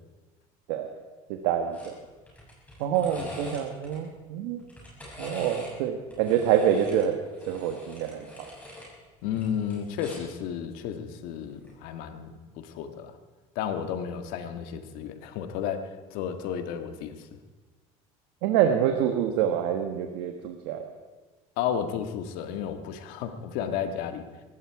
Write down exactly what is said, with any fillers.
对，是大一的。哦，天啊，嗯，哦，对，感觉台北就是很生活经验很好。嗯，确实是，确实是还蛮不错的啦。但我都没有善用那些资源，我都在做做一堆我自己的事。哎、欸，那你会住宿舍吗？还是你就直接住家里？啊，我住宿舍，因为我不想，我不想待在家里。